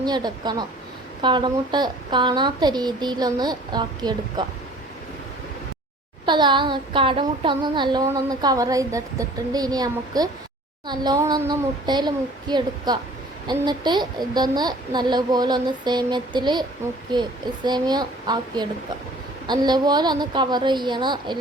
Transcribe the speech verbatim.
എടുക്കണം. കാടമുട്ട കാണാത്ത രീതിയിലൊന്ന് ആക്കിയെടുക്കാം. ഇപ്പം അതാ കാടമുട്ട ഒന്ന് നല്ലോണം ഒന്ന് കവർ ചെയ്തെടുത്തിട്ടുണ്ട്. ഇനി നമുക്ക് നല്ലോണം ഒന്ന് മുട്ടയിൽ മുക്കിയെടുക്കാം. എന്നിട്ട് ഇതൊന്ന് നല്ലപോലെ ഒന്ന് സേമിയത്തിൽ മുക്കി സേമിയ ആക്കിയെടുക്കാം. നല്ലപോലെ ഒന്ന് കവർ ചെയ്യണം.